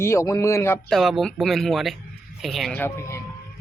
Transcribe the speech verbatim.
สีออกมืนๆครับแต่ว่าบ่บ่แม่นหัวเด้แห้งๆครับแห้งๆ